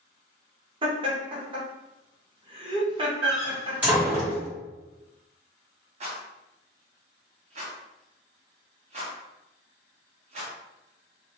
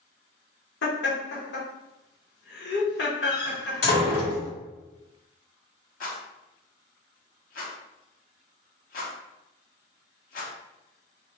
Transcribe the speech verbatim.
(no speech)